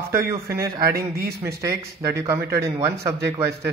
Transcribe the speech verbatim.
After you finish adding these mistakes that you committed in one subject wise test